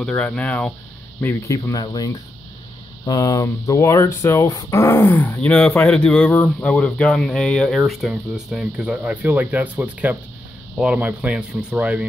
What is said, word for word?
where they're at now, maybe keep them that length. Um, the water itself, you know, if I had to do over, I would have gotten a, a air stone for this thing, because I, I feel like that's what's kept a lot of my plants from thriving.